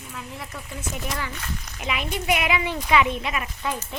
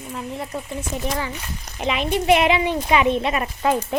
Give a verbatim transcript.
മഞ്ഞളൊക്കെ വെക്കുന്ന ശരിയാവാണ്. അതിൻ്റെ പേരൊന്നും എനിക്കറിയില്ല കറക്റ്റായിട്ട്.